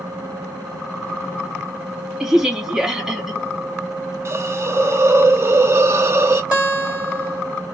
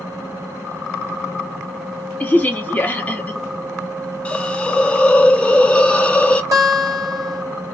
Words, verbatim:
Yes.